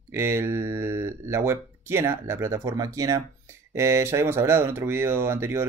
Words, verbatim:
el, la web Kiena, la plataforma Kiena. Eh, ya habíamos hablado en otro video anterior